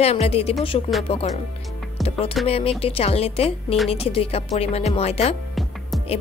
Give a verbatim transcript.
আমরা দিয়ে দিব শুকনো উপকরণ। তো প্রথমে আমি একটি চালনিতে নিয়ে নিচ্ছি দুই কাপ পরিমাণে ময়দা।